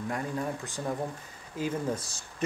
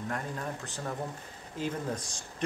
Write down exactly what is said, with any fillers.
ninety-nine percent of them, even the